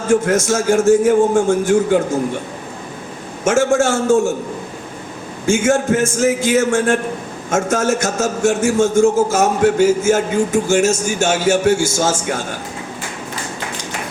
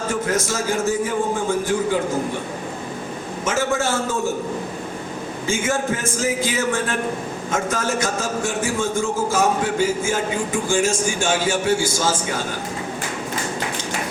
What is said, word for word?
जो फैसला कर देंगे वो मैं मंजूर कर दूंगा। बड़े बड़े आंदोलन बिगर फैसले किए मैंने हड़तालें खत्म कर दी, मजदूरों को काम पे भेज दिया ड्यू टू गणेश जी डागलिया पे विश्वास किया रहा।